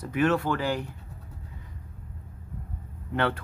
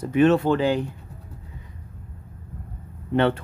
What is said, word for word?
It's a beautiful day. No